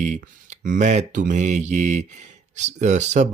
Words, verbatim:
मैं तुम्हें ये सब